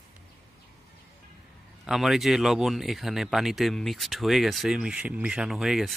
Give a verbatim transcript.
আমার এই যে লবণ এখানে পানিতে মিক্সড হয়ে গেছে, মিশানো হয়ে গেছে।